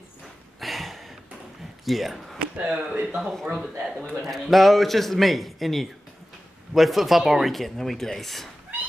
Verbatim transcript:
Yeah. So if the whole world did that, then we wouldn't have any. No, it's just me and you. We flip flop all weekend and weekdays.